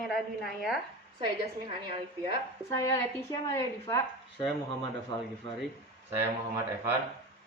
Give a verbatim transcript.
Radinaya. Saya Jasmihani Alivia. Saya Leticia Maria Diva. Saya Muhammad Afal Ghifari. Saya Muhammad Evan.